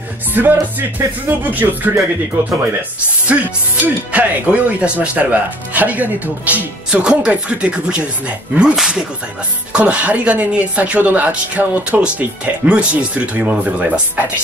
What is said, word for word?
素晴らしい鉄の武器を作り上げていこうと思います。スイスイ。はい、ご用意いたしましたのは針金と木。そう、今回作っていく武器はですね、ムチでございます。この針金に先ほどの空き缶を通していってムチにするというものでございます。あ、